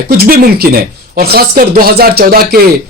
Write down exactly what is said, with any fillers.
कुछ भी मुमकिन है। और खासकर दो हज़ार चौदह के